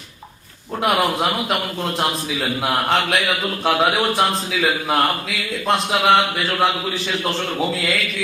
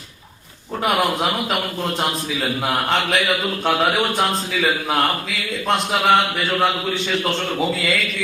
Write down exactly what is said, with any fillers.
গোটা রমজানও তেমন কোনো চান্স নিলেন না, আর লাইলাতুল কাদরেও চান্স নিলেন না। আপনি পাঁচটা রাত বেজর রাত করে শেষ দশকের ঘুমিয়ে